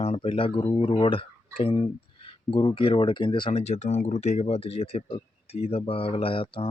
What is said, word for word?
ਆਉਣ ਪਹਿਲਾਂ ਗੁਰੂ ਰੋਡ ਕਹਿੰ ਗੁਰੂ ਕੀ ਰੋਡ ਕਹਿੰਦੇ ਸਨ। ਜਦੋਂ ਗੁਰੂ ਤੇਗ ਬਹਾਦਰ ਜੀ ਇੱਥੇ ਭਗਤੀ ਦਾ ਬਾਗ ਲਾਇਆ ਤਾਂ